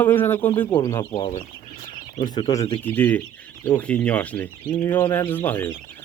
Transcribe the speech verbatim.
ви вже на комбікорм напали. Ось це теж такий дві охіняшний. Ну я не знаю.